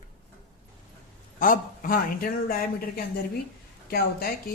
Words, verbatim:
अब हाँ, internal diameter के अंदर भी क्या होता है कि